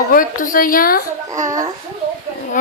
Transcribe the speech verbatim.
Work to saya?